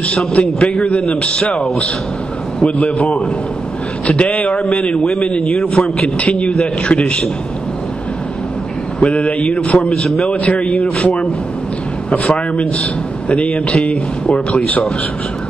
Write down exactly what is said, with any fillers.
something bigger than themselves would live on. Today, our men and women in uniform continue that tradition. Whether that uniform is a military uniform, a fireman's, an E M T, or a police officer's.